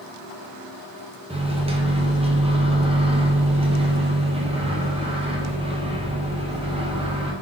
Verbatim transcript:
(no speech)